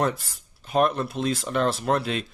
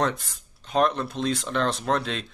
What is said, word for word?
Once Heartland police announced Monday